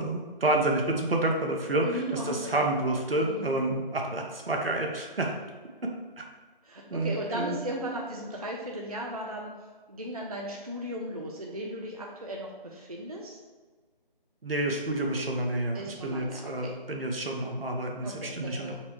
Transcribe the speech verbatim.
wahnsinnig. Ich bin super dankbar dafür, dass ich das haben durfte. Ähm, aber das war geil. Okay, und dann ist irgendwann nach diesem Dreivierteljahr war dann ging dann dein Studium los, in dem du dich aktuell noch befindest? Ne, das Studium ist schon lange her. Ist Ich schon bin lange her, jetzt, okay. äh, bin jetzt schon am Arbeiten, Okay, selbstständig und verstehe.